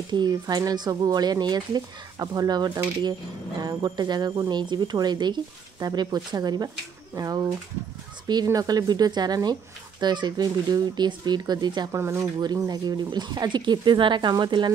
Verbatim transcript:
ये फाइनल सब अलिया नहीं आसली आ भल भाव टे गोटे जगह को नहीं जी ठोड़े देकी तापर पोछा करवा आउ स्पीड न कले वीडियो चारा नहीं तो से वीडियो टी स्पीड कर दी आपण मानू बोरिंग लगे आज केते सारा काम थिला।